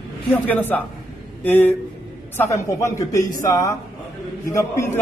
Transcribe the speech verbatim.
qui entre dans ça. Et ça fait me comprendre que le pays ça, il y a pile